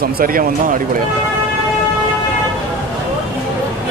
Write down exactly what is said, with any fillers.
സംസാരിക്കാൻ വന്നാൽ അടിപൊളിയാണ്.